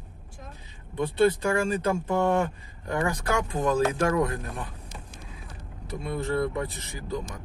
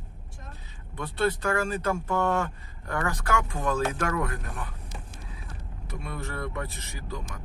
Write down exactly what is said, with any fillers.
Чого? Бо з тої сторони там розкапували і дороги нема. То ми вже, бачиш, і вдома.